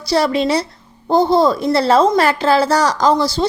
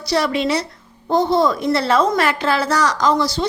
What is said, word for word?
அப்படின்னு. ஓஹோ, இந்த லவ் மேட்ரால தான் அவங்க சூசைட்